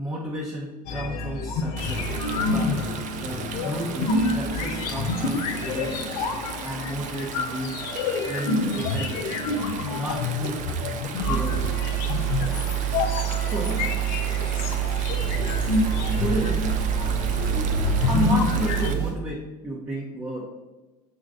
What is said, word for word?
Motivation comes from success, but success comes from courage, and motivation means self-reliance, not good theory. So, today, I want you to motivate you bring word.